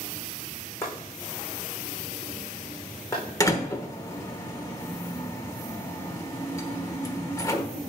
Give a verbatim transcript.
(no speech)